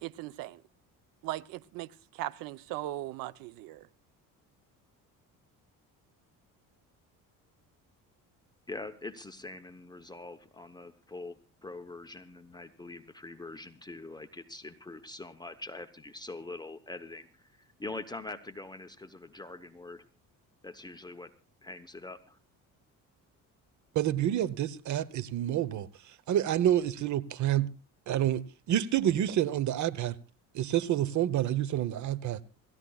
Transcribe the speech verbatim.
it's insane. Like, it makes captioning so much easier. Yeah, it's the same in Resolve on the full Pro version, and I believe the free version too. Like, it's improved so much. I have to do so little editing. The only time I have to go in is because of a jargon word. That's usually what hangs it up. But the beauty of this app is mobile. I mean, I know it's a little cramped. I don't. You still could use it on the iPad. It says for the phone, but I use it on the iPad.